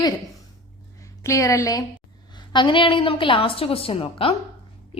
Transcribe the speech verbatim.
വരും. ക്ലിയർ അല്ലേ? അങ്ങനെയാണെങ്കിൽ നമുക്ക് ലാസ്റ്റ് ക്വസ്റ്റ്യൻ നോക്കാം.